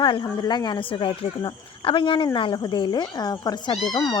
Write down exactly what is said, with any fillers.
അൽഹംദുലില്ലാ ഞാൻ സുഖമായിട്ടിരിക്കുന്നു. അപ്പോൾ ഞാൻ ഇന്ന് അൽഹുദയിൽ കുറച്ചധികം